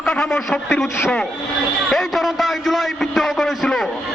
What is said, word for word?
কাঠামোর শক্তির উৎস। এই জনতা জুলাই বিদ্রোহ করেছিল।